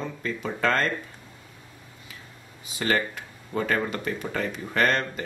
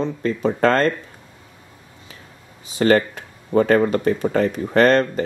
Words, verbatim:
paper type, select whatever the paper type you have. That